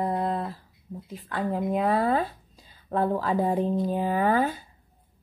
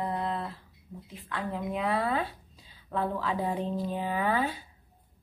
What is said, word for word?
motif anyamnya, lalu ada ringnya.